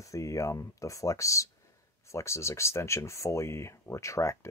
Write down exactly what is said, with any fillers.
the um, the flex flex's extension fully retracted.